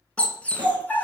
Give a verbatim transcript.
(no speech)